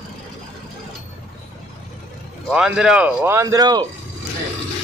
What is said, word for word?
One zero, one zero.